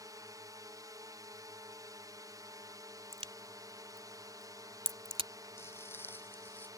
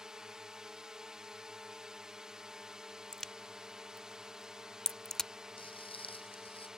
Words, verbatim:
(no speech)